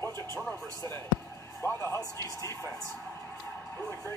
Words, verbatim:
bunch of turnovers today by the Huskies defense. Really great.